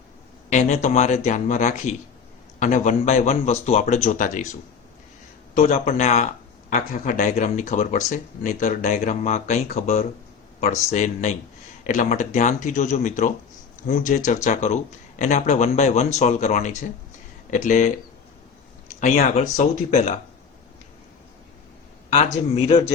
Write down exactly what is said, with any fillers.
એને તમારે ધ્યાનમાં રાખી અને વન બાય વન વસ્તુ આપણે જોતા જઈશું, તો જ આપણને આ આખા આખા ડાયાગ્રામની ખબર પડશે, નહીતર ડાયાગ્રામમાં કંઈ ખબર પડશે નહીં. એટલા માટે ધ્યાનથી જોજો મિત્રો. હું જે ચર્ચા કરું એને આપણે વન બાય વન સોલ્વ કરવાની છે. એટલે અહીંયા આગળ સૌથી પહેલાં આ જે મિરર જે